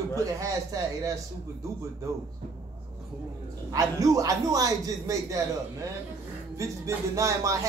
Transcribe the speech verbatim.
Put a hashtag, hey, that's super duper dope. I knew, I knew I ain't just make that up, man. Bitches been denying my